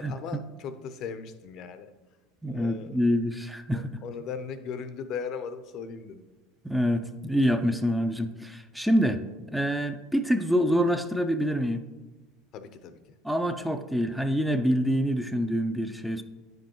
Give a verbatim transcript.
Ama çok da sevmiştim yani. Evet, Ee, iyiymiş. o, o nedenle görünce dayanamadım, sorayım dedim. Evet, iyi yapmışsın abicim. Şimdi e, bir tık zo- zorlaştırabilir miyim? Tabii ki, tabii ki. Ama çok değil. Hani yine bildiğini düşündüğüm bir şey